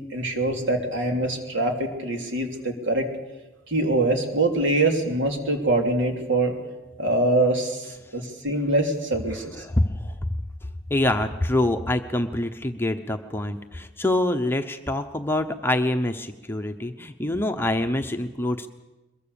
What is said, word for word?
ensures that I M S traffic receives the correct Q o S. Both layers must coordinate for uh, s- seamless services. Yeah, true. I completely get the point. So let's talk about I M S security. You know, I M S includes